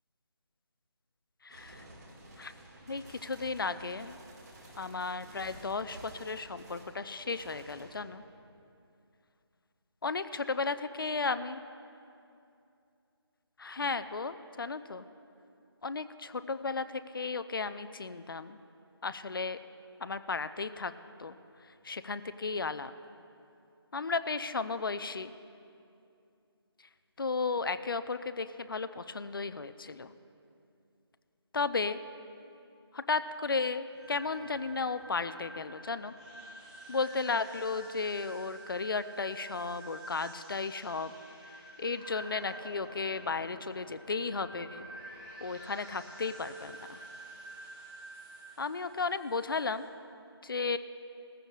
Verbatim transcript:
এই কিছুদিন আগে আমার প্রায় দশ বছরের সম্পর্কটা শেষ হয়ে গেল জানো। অনেক ছোটবেলা থেকে আমি, হ্যাঁ গো, জানো তো, অনেক ছোটবেলা থেকেই ওকে আমি চিনতাম। আসলে আমার পাড়াতেই থাকতো, সেখান থেকেই আলাপ। আমরা বেশ সমবয়সী, তো একে অপরকে দেখে ভালো পছন্দই হয়েছিল। তবে হঠাৎ করে কেমন জানি না ও পাল্টে গেল জানো। বলতে লাগলো যে ওর ক্যারিয়ারটাই সব, ওর কাজটাই সব, এর জন্যে নাকি ওকে বাইরে চলে যেতেই হবে, ও এখানে থাকতেই পারবে না। আমি ওকে অনেক বোঝালাম যে